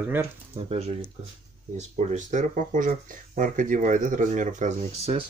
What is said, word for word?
Размер, опять же, есть полиэстера, похоже, марка Divide. Это размер указан икс эс.